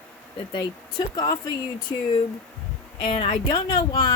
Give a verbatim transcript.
that they took off of YouTube, and I don't know why.